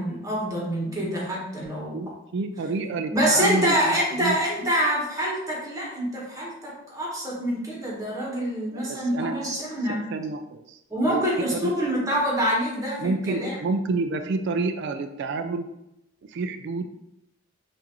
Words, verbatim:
أفضل من كده حتى لو في طريقة بس أنت للتعامل أنت مع أنت في حالتك لأ، أنت في حالتك أبسط من كده، ده راجل لأ بس مثلًا أنا عمل بس س سِمنة ثانية واحدة بس، هو وممكن في الأسلوب طريقة اللي متعوّد عليه ده في ممكن الكلام. ممكن يبقى في طريقة للتعامل وفي حدود